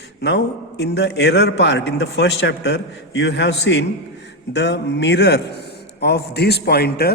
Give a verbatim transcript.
Now in the error part, in the first chapter, you have seen the mirror of this pointer